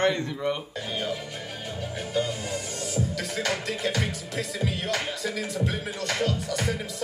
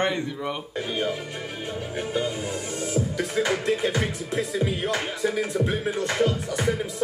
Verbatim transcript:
Crazy, bro. This little dickhead thinks he's pissing me off. Sending subliminal shots. I send him